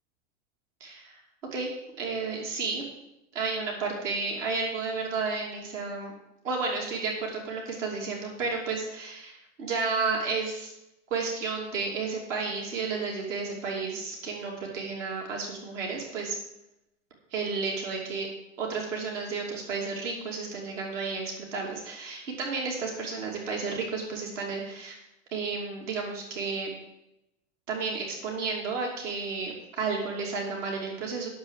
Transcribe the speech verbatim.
Ok, eh, sí, hay una parte, hay algo de verdad en esa, o bueno, estoy de acuerdo con lo que estás diciendo, pero pues ya es cuestión de ese país y de las leyes de ese país que no protegen a, a sus mujeres, pues el hecho de que otras personas de otros países ricos estén llegando ahí a explotarlas. Y también estas personas de países ricos pues están, eh, em, digamos que también exponiendo a que algo les salga mal en el proceso.